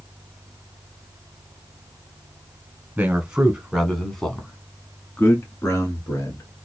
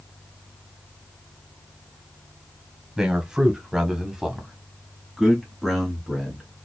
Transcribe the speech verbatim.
They are fruit rather than flour. Good brown bread.